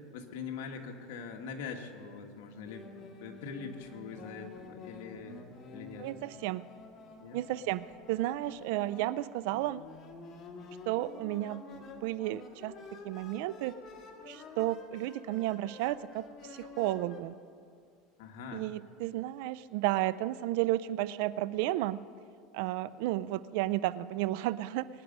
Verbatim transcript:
воспринимали как, э, навязчивую, возможно, или п прилипчивую из-за этого, или или нет? Не совсем, не Нет? совсем. Ты знаешь, э, я бы сказала, что у меня были часто такие моменты, что люди ко мне обращаются как к психологу. И Ага. ты знаешь, да, это на самом деле очень большая проблема. А, ну, вот я недавно поняла, да.